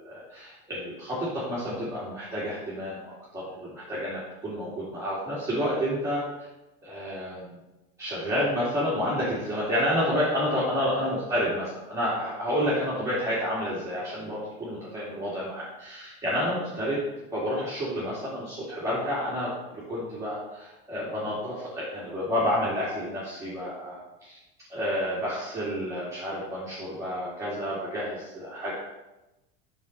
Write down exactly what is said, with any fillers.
خطيبتك مثلًا بتبقى محتاجة اهتمام أكتر، محتاجة إنك تكون موجود معاها، وفي نفس الوقت أنت آمم، شغال مثلًا وعندك التزامات، يعني أنا طبيعة أنا ط أنا أنا مغترب مثلًا، أنا ه هاقول لك أنا طبيعة حياتي عاملة إزاي عشان برضه تكون متفهم الوضع معايا، يعني أنا مغترب فباروح الشغل مثلًا الصبح بارجع أنا اللي كنت ب آآ، بانضّف يعني ب باعمل الأكل لنفسي ب آآ، باغسل مش عارف بانشر ب كذا، باجهّز حاج